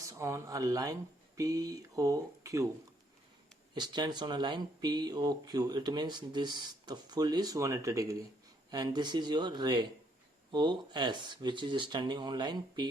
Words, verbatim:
on a line P O Q. Stands on a line P O Q. It means this the full is one hundred eighty degree, and this is your ray O S, which is standing on line P